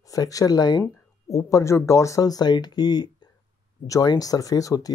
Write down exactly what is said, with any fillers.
fracture line ऊपर जो dorsal side की जॉइंट सरफेस होती